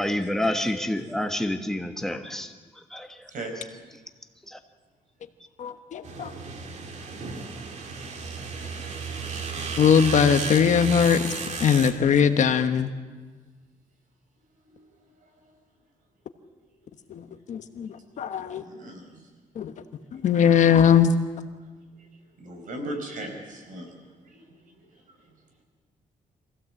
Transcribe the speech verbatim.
But I'll shoot you. I'll shoot it to you in text. Okay. Ruled by the three of hearts and the three of diamonds. Yeah. November tenth.